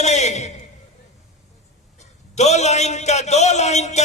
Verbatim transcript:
दो लाइन का दो लाइन का